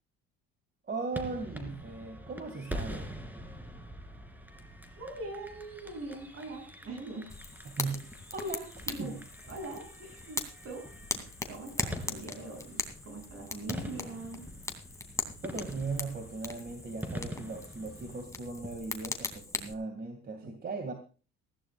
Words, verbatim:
Hola, Fer, ¿cómo has estado? Muy bien, muy bien. Hola. Hola. Hola. ¿Tú? ¿Cómo estás el día de hoy? ¿Cómo está la familia? Todo bien, afortunadamente, ya sabes, los, los hijos puro nueve y diez, afortunadamente, así que ahí va.